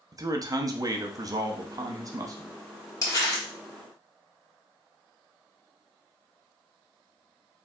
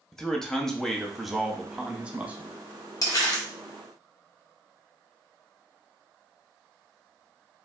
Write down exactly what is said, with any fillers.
through a ton's weight of resolve upon his muscle.